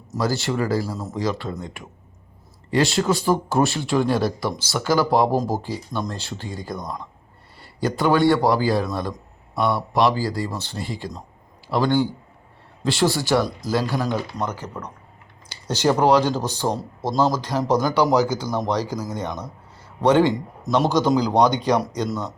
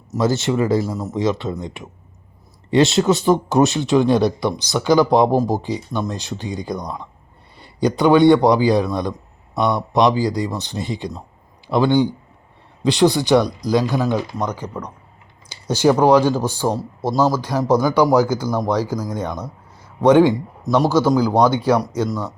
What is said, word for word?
മരിച്ചവരുടെ ഇടയിൽ നിന്നും ഉയർത്തെഴുന്നേറ്റു. യേശുക്രിസ്തു ക്രൂശിൽ ചൊരിഞ്ഞ രക്തം സകല പാപവും പോക്കി നമ്മെ ശുദ്ധീകരിക്കുന്നതാണ്. എത്ര വലിയ പാപിയായിരുന്നാലും ആ പാപിയെ ദൈവം സ്നേഹിക്കുന്നു. അവനിൽ വിശ്വസിച്ചാൽ ലംഘനങ്ങൾ മറയ്ക്കപ്പെടും. യെശയ്യാ പ്രവാചകൻ്റെ പുസ്തകം ഒന്നാം അധ്യായം പതിനെട്ടാം വാക്യത്തിൽ നാം വായിക്കുന്ന ഇങ്ങനെയാണ്: വരുവിൻ, നമുക്ക് തമ്മിൽ വാദിക്കാം എന്ന്